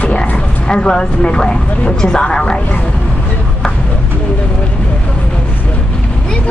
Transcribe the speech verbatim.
as well as the midway, which is on our right.